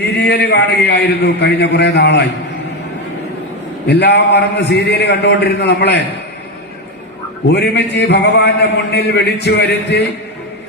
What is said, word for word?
Serial കാണുകയായിരുന്നു കഴിഞ്ഞ കുറെ നാളായി. എല്ലാം മറന്ന് സീരിയൽ കണ്ടുകൊണ്ടിരുന്ന നമ്മളെ ഒരുമിച്ച് ഭഗവാന്റെ മുന്നിൽ വിളിച്ചു വരുത്തി